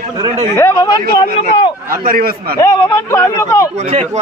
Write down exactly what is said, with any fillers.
ए, वमन को हल्लू को, ए, वमन को हल्लू को।